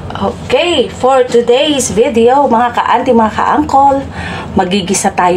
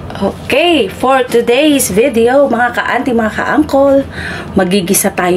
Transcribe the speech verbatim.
Okay, for today's video, mga ka-auntie, mga ka-uncle, magigisa tayo